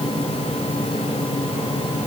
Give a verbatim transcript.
(no speech)